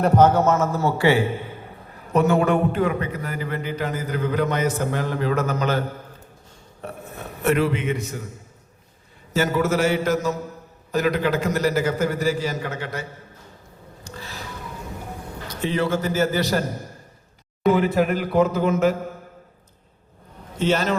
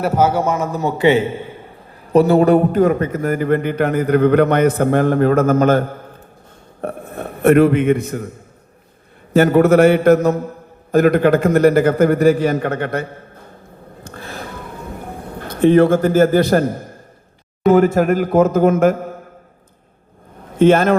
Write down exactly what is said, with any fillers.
ഭാഗമാണെന്നുമൊക്കെ ഒന്നുകൂടെ ഊട്ടിയുറപ്പിക്കുന്നതിന് വേണ്ടിയിട്ടാണ് ഇത്ര വിപുലമായ സമ്മേളനം ഇവിടെ നമ്മൾ രൂപീകരിച്ചത്. ഞാൻ കൂടുതലായിട്ടൊന്നും അതിലോട്ട് കിടക്കുന്നില്ല, എൻ്റെ കർത്തവ്യത്തിലേക്ക് ഞാൻ കിടക്കട്ടെ. ഈ യോഗത്തിൻ്റെ അധ്യക്ഷൻ ഒരു ചടിൽ കോർത്തുകൊണ്ട് ഈ ആന